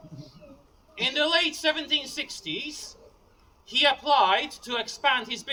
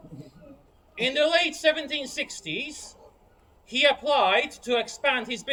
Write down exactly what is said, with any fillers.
In the late seventeen sixties, he applied to expand his